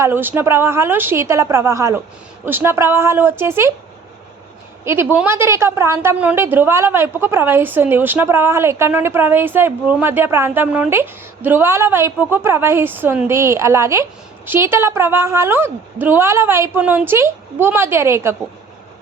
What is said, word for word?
ఉష్ణ ప్రవాహాలు, శీతల ప్రవాహాలు. ఉష్ణ ప్రవాహాలు వచ్చేసి ఇది భూమధ్యరేఖ ప్రాంతం నుండి ధృవాల వైపుకు ప్రవహిస్తుంది. ఉష్ణ ప్రవాహాలు ఎక్కడి నుండి ప్రవహిస్తాయి? భూమధ్య ప్రాంతం నుండి ధృవాల వైపుకు ప్రవహిస్తుంది. అలాగే శీతల ప్రవాహాలు ధృవాల వైపు నుంచి భూమధ్య రేఖకు.